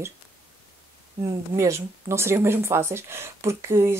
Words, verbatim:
mesmo, não seriam mesmo fáceis, porque